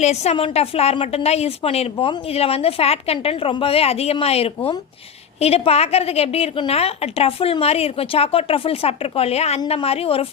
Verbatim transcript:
Less amount of flower மட்டும்தான் use பண்ணியிருப்போம். இதில் வந்து ஃபேட் கண்டென்ட் ரொம்பவே அதிகமாக இருக்கும். இது பார்க்குறதுக்கு எப்படி இருக்குன்னா ட்ரஃபிள் மாதிரி இருக்கும். சாக்கோ ட்ரஃபிள் சாப்பிட்ருக்கோம் இல்லையா, அந்த மாதிரி ஒரு